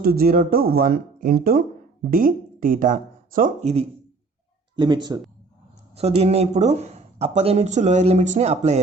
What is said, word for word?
to zero to one into d theta. So ఇది limits. So దీన్ని ఇప్పుడు upper limits lower లిమిట్స్ని apply